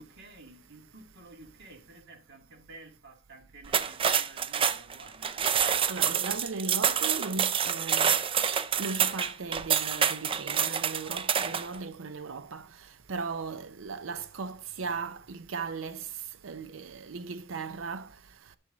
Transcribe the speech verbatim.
U K, in tutto lo U K, per esempio anche a Belfast, anche nel allora, London e London non, eh, non fa parte del, dell'U K, non è dell'Europa, del nord è ancora in Europa, però la, la Scozia, il Galles, l'Inghilterra